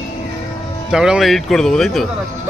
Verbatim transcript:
তারপরে আমরা এডিট করে দেবো, তাই তো?